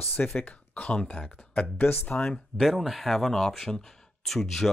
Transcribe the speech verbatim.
specific contact. At this time, they don't have an option to just